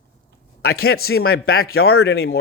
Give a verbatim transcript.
I can't see my backyard anymore.